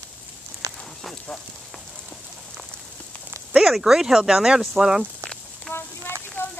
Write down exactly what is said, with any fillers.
You've seen the truck. They got a great hill down there to sled on.